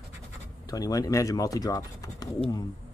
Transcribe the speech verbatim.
twenty-one. Imagine multi-drops. Boom.